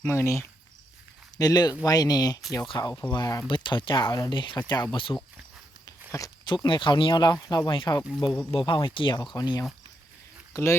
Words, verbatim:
มือนี้ได้เลิกไว้เนี่ยเกี่ยวเขาเพราะว่าเบิดเขาเจ้าแล้วเด้เขาเจ้าบ่สุกสุกในเขาเหนียวแล้วเราไว้เขาบ่บ่เผาให้เกี่ยวเขาเหนียวก็เลย